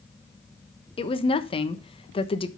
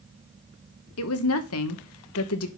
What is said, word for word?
It was nothing but the